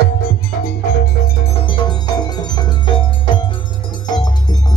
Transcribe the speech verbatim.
(no speech)